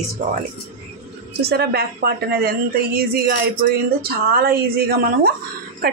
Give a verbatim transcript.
తీసుకోవాలి. చూసారా back part అనేది ఎంత ఈజీగా అయిపోయిందో, చాలా ఈజీగా మనము